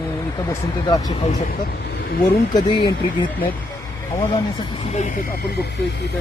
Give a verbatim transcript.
इथं बसून ते द्राक्ष खाऊ शकतात. वरून कधीही एंट्री घेत नाहीत. हवा जाण्यासाठी सुद्धा इथं आपण बघतोय की